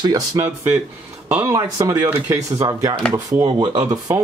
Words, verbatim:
a snug fit. Unlike some of the other cases I've gotten before with other phone